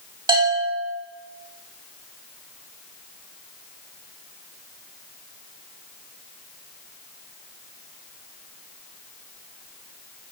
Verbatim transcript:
(no speech)